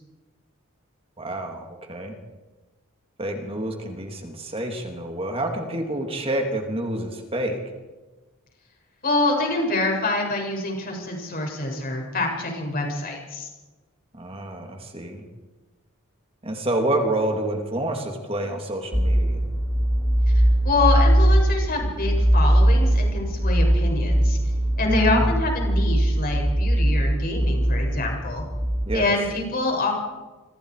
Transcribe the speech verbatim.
Wow, okay. Fake news can be sensational. Well, how can people check if news is fake? Well, they can verify by using trusted sources or fact checking websites. Ah, I see. And so, what role do influencers play on social media? Well, influencers have big followings and can sway opinions, and they often have a niche like beauty or gaming, for example. And Yes. people